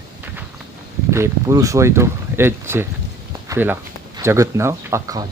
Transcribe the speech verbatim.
કે પુરુષ હોય તો એ જ છે પેલા જગતના આખા